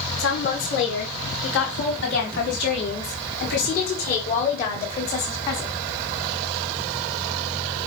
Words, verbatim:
Some months later, he got home again from his journeyings and proceeded to take Walida, the princess's present.